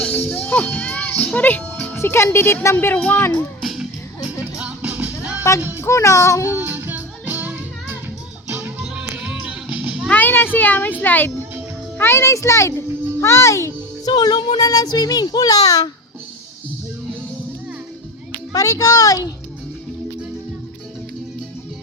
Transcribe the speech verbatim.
Oh, sorry. Si candidate number one. Pagkunong. Hi na siya, may slide. Hi na slide. Hi. Solo mo na lang swimming pool ah. Parikoy.